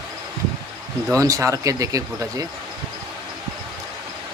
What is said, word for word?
दोन शार्क आहेत, एक एक फुटाचे.